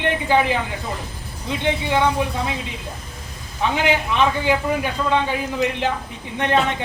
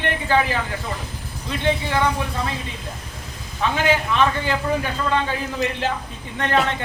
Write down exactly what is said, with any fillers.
വീട്ടിലേക്ക് ചാടിയാണ് രക്ഷപ്പെട്ടത്. വീട്ടിലേക്ക് കയറാൻ പോലും സമയം കിട്ടിയില്ല. അങ്ങനെ ആർക്കൊക്കെ എപ്പോഴും രക്ഷപ്പെടാൻ കഴിയുന്നു വരില്ല. ഇന്നലെയാണ്